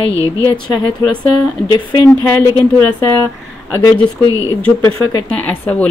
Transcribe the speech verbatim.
ये भी अच्छा है, थोड़ा सा डिफरेंट है लेकिन थोड़ा सा अगर जिसको जो प्रेफर करते हैं ऐसा वो